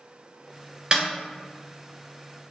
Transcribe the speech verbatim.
(no speech)